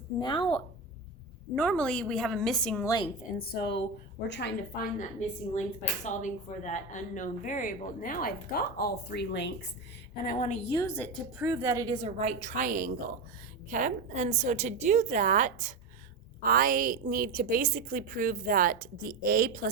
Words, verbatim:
now normally we have a missing length, and so we're trying to find that missing length by solving for that unknown variable. Now I've got all three lengths, and I want to use it to prove that it is a right triangle. Okay, and so to do that, I need to basically prove that the a plus